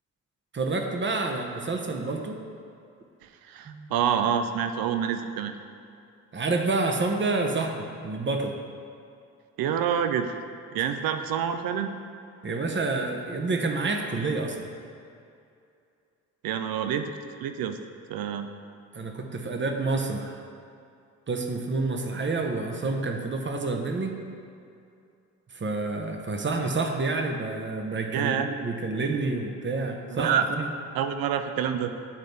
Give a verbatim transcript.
اتفرجت بقى على مسلسل بالطو. اه اه، سمعته اول ما نزل كمان. عارف بقى عصام ده صاحبه البطل. يا راجل، يعني انت تعرف عصام عمر فعلا؟ يا باشا، يا ابني كان معايا في الكلية أصلا. يعني انا ليه، انت كنت في كليتي اصلا ف... أنا كنت في آداب مسرح، قسم فنون مسرحية، وعصام كان في دفعة أصغر مني. ف... فصاحبي صاحبي يعني ب... بيكلم... ياه، بيكلمني وبتاع صاحبي انا صاحبي. اول مره في الكلام ده.